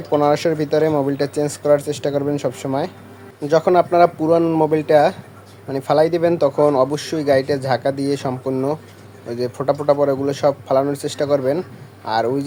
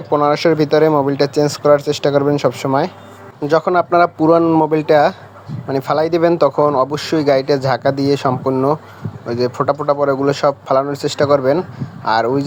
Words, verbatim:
পনেরোশোর ভিতরে মোবাইলটা চেঞ্জ করার চেষ্টা করবেন সব সময়। যখন আপনারা পুরান মোবাইলটা মানে ফালাই দিবেন তখন অবশ্যই গাড়িটা ঝাঁকা দিয়ে সম্পূর্ণ ওই যে ফোটা ফোটা পরে ওগুলো সব ফালানোর চেষ্টা করবেন। আর ওই